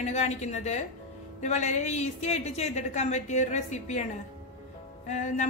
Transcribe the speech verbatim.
കാണിക്കുന്നത്. ഇത് വളരെ ഈസി ആയിട്ട് ചെയ്തെടുക്കാൻ പറ്റിയ റെസിപ്പിയാണ്.